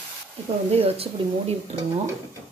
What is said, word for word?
இப்போ வந்து இதை வச்சு இப்படி மூடி விட்டுருவோம்.